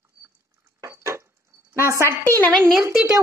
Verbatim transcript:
நான் சட்டினவன் நிறுத்திட்டே